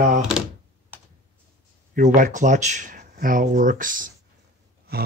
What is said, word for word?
uh, your wet clutch, how it works.